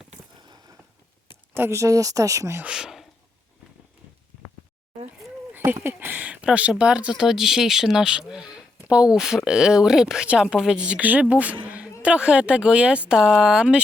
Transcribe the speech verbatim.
Także jesteśmy już. Proszę bardzo, to dzisiejszy nasz połów ryb, chciałam powiedzieć grzybów. Trochę tego jest, a my